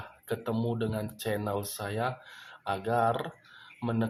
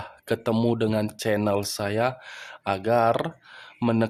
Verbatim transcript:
ketemu dengan channel saya agar menekan